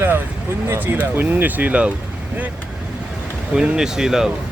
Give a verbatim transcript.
കുഞ്ഞു ശീലാവ് കുഞ്ഞു ശീലാവ് കുഞ്ഞു ശീലാവ്